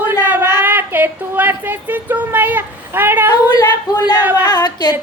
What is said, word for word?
फुलवा के तू से सिचुमैया अड़हुल फुलवा के